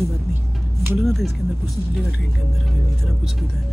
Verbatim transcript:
बात नहीं बोलूँगा तो इसके अंदर कुछ मिलेगा, ट्रेन के अंदर हमें इतना कुछ होता है।